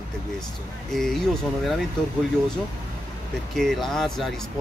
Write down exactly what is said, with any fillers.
questo, e io sono veramente orgoglioso perché la A S A risponde